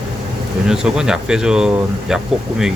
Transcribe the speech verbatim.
요 녀석은 약배전 약볶음에